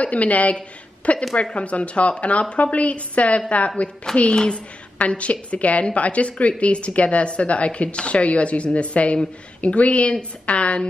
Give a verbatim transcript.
Coat them in egg, put the breadcrumbs on top, and I'll probably serve that with peas and chips again, but I just grouped these together so that I could show you I was using the same ingredients and